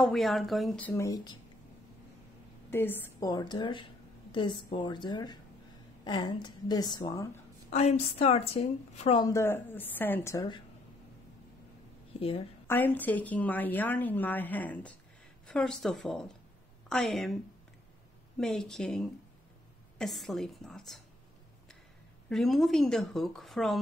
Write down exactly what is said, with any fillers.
we are going to make this border, this border, and this one. I am starting from the center here. I am taking my yarn in my hand. First of all, I am making a slip knot, removing the hook from